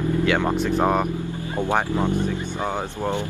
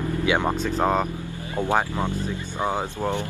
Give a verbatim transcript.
Yeah, Mark six R, a white Mark six R as well.